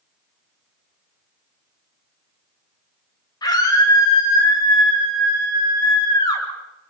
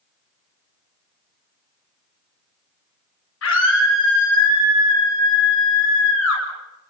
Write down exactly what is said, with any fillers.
(no speech)